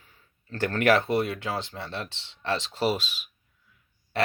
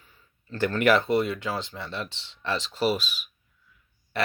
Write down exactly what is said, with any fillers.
And then when you got Julio Jones, man, that's as close